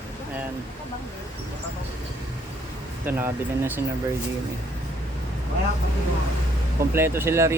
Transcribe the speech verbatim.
Ayan. Ito, nakabili na si na Virginie. Kompleto sila rin.